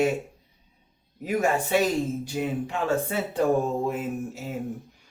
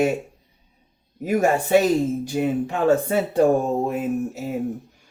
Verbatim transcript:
you got sage and Palo Santo and, and